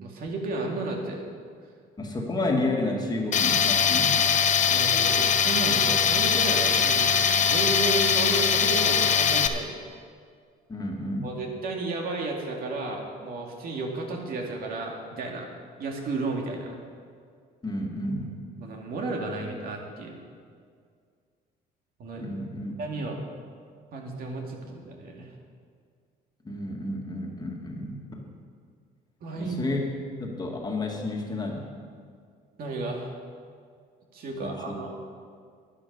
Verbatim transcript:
まあ、最悪やんあんなだって、まあ、そこまでリアルな中国のもう絶対にやばいやつだから、もう普通によっか経ってるやつだから、みたいな。安く売ろうみたいな。うんうん。まあ、モラルがないよなっていう。この痛みを感じて思っちゃったんだね。うんうんうんうんうん。まあいい。それだとあんまり信用してないの？何が？中華。